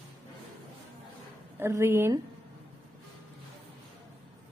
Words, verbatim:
rain,